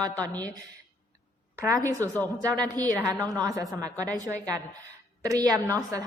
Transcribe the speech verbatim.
ตอนนี้พระภิกษุสงฆ์เจ้าหน้าที่นะคะน้องๆอาสาสมัครก็ได้ช่วยกันเตรียมเนาะส